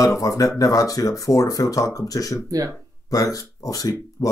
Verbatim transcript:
I've ne never had to see that before in a field time competition. Yeah. But it's obviously, well,